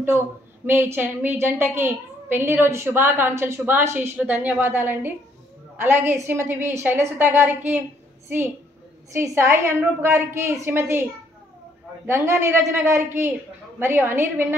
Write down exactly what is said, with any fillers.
మీ మీ జంటకి పెళ్లి రోజు శుభాకాంక్షలు, శుభాశీస్సులు, ధన్యవాదాలండి. అలాగే శ్రీమతి వి శైలసుత గారికి, శ్రీ శ్రీ సాయి అనురూప్ గారికి, శ్రీమతి గంగా నిరజన గారికి మరియు అనిర్ విన్న